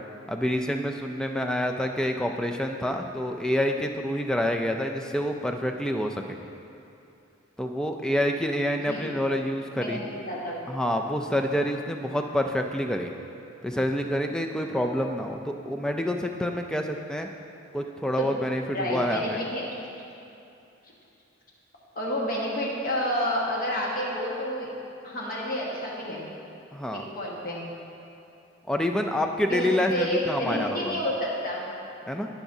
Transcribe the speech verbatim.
अभी रिसेंट में सुनने में आया था कि एक ऑपरेशन था तो एआई के थ्रू ही कराया गया था जिससे वो परफेक्टली हो सके। तो वो एआई की एआई ने अपनी नॉलेज यूज़ करी, हाँ वो सर्जरी उसने बहुत परफेक्टली करी, प्रिसाइजली करी कि कोई प्रॉब्लम ना हो। तो वो मेडिकल सेक्टर में कह सकते हैं कुछ थोड़ा बहुत बेनिफिट हुआ है हमें। और वो बेनिफिट अगर आगे हो तो हमारे लिए अच्छा भी है। हाँ और इवन आपके डेली लाइफ में भी काम आया है ना।